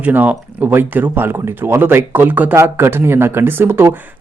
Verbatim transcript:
ಜನ ವೈದ್ಯರು ಪಾಲ್ಗೊಂಡಿದ್ರು. ಅಲ್ಲದೆ ಕೋಲ್ಕತಾ ಘಟನೆಯನ್ನ ಖಂಡಿಸಿ ಮತ್ತು